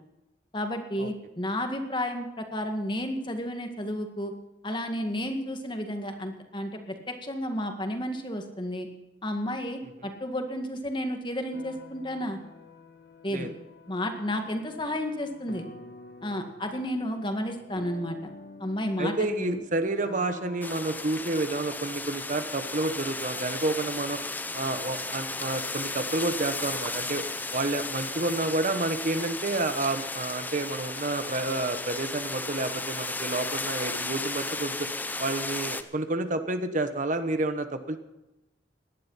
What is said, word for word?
కాబట్టి ఓకే. నా అభిప్రాయం ప్రకారం నేను చదివిన చదువుకు, అలానే నేను చూసిన విధంగా అంత అంటే ప్రత్యక్షంగా మా పని మనిషి వస్తుంది. ఆ అమ్మాయి హుహు. కట్టుబొట్టుని చూసి నేను చీదరించేసుకుంటానా? లేదు. లేదు. మా నాకెంత సహాయం చేస్తుంది. ఆ! అది నేను గమనిస్తాననమాట. అమ్మాయి అయితే ఈ మాటకి శరీర భాషని మనం చూసే విధానంలో కొన్ని కొన్ని సార్లు తప్పులు కూడా జరుగుతూ ఉంటాయి. అనుకోకుండా మనం ఆహ్, ఒ అన్ ఆహ్, కొన్ని తప్పులు కూడా చేస్తామనమాట. అంటే వాళ్ళు మంచిగున్నా గూడా మనకేంటంటే ఆహ్, ఆహ్, అంటే మనం ఉన్న ప్ర ప్రదేశాన్ని బట్టో లేకపోతే మనకి లోపల ఉన్న వీటిని బట్టి కొంచెం వాళ్ళని కొన్ని కొన్ని తప్పులైతే చేస్తాం. అలా మీరేమన్నా తప్పులు